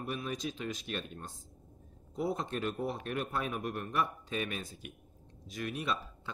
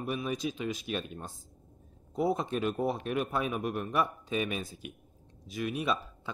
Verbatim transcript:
さんぶんのいちという式ができます。ごかけるごかける π の部分が底面積、じゅうにが